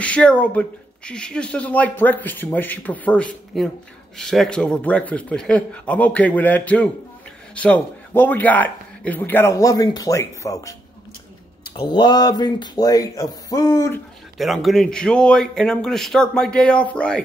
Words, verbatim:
Cheryl, but she, she just doesn't like breakfast too much. She prefers, you know, sex over breakfast, but I'm okay with that too. So what we got is we got a loving plate, folks. A loving plate of food that I'm going to enjoy, and I'm going to start my day off right.